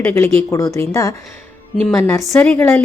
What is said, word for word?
ಗಿಡಗಳಿಗೆ ಕೊಡೋದ್ರಿಂದ ನಿಮ್ಮ ನರ್ಸರಿಗಳಲ್ಲಿ